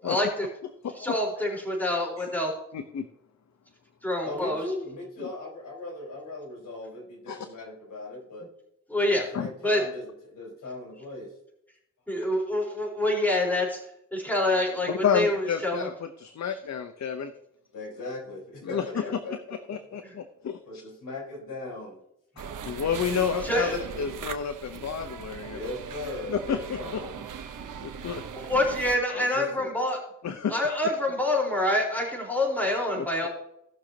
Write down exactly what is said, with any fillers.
I like to solve things without without throwing oh, blows. Me too. Me too. I, I rather I rather resolve it, be diplomatic about it, but well, yeah, but there's, there's a time and a place. Well, yeah, that's it's kind of like like Sometimes what they were just telling. Put the smack down, Kevin. Exactly. Put the smack it down. Well, we know how Kevin is thrown up in Baltimore. Yes, sir. What's yeah, and, and I'm from Baltimore. I'm from Baltimore. I I can hold my own by